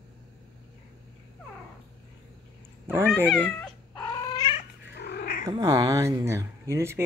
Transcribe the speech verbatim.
Morning, baby. Come on. You need to be